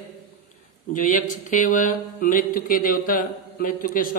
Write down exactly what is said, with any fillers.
जो यक्ष थे वह मृत्यु के देवता, मृत्यु के